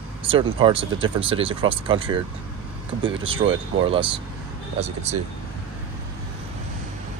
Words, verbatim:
certain parts of the different cities across the country are completely destroyed, more or less, as you can see.